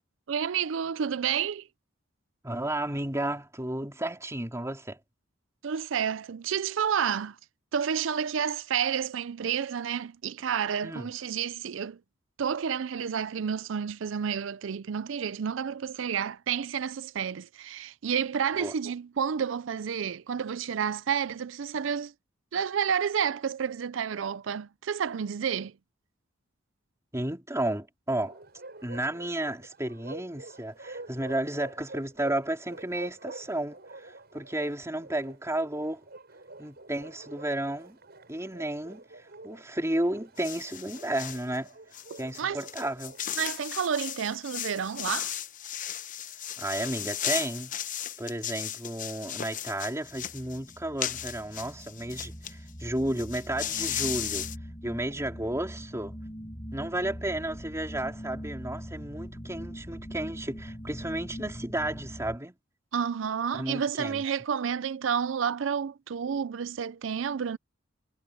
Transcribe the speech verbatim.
Oi, amigo, tudo bem? Olá, amiga, tudo certinho com você? Tudo certo. Deixa eu te falar. Tô fechando aqui as férias com a empresa, né? E, cara, como eu Hum, te disse, eu tô querendo realizar aquele meu sonho de fazer uma Eurotrip. Não tem jeito, não dá pra postergar, tem que ser nessas férias. E aí, pra boa. decidir quando eu vou fazer, quando eu vou tirar as férias, eu preciso saber os- as melhores épocas pra visitar a Europa. Você sabe me dizer? Então, ó, na minha experiência, as melhores épocas para visitar a Europa é sempre meia estação, porque aí você não pega o calor intenso do verão e nem o frio intenso do inverno, né? Que é Mas, insuportável. mas tem calor intenso no verão lá? Ai, amiga, tem. Por exemplo, na Itália faz muito calor no verão. Nossa, mês de julho, metade de julho e o mês de agosto não vale a pena você viajar, sabe? Nossa, é muito quente, muito quente. Principalmente na cidade, sabe? É Aham. E muito você me quente. recomenda, então, lá pra outubro, setembro?